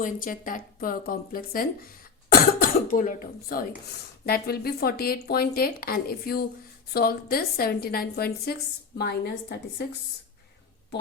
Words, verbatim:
and check that uh, complex and polar term. Sorry, that will be forty-eight point eight, and if you solve this, seventy-nine point six minus thirty-six